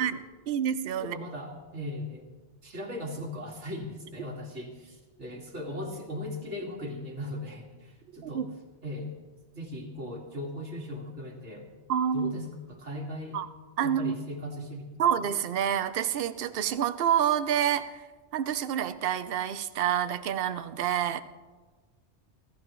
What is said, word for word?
いいですよね。ちょうどまだ、えーえ調べがすごく浅いんですね、私。ですごい思いつ、思いつきで動く人間なので、ちょっと、えーぜひ、こう、情報収集も含めて、どうですか海外、やっぱりあの、生活してみて。そうですね。私、ちょっと仕事で半年ぐらい滞在しただけなので、